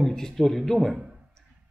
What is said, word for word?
Помнить историю Думы,